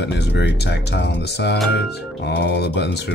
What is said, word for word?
Button is very tactile on the sides. All the buttons feel